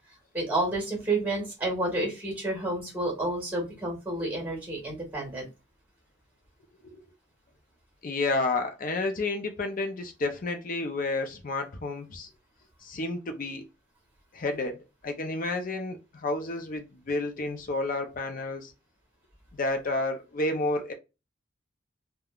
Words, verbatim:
With all these improvements, I wonder if future homes will also become fully energy independent. Yeah, energy independent is definitely where smart homes seem to be headed. I can imagine houses with built in solar panels that are way more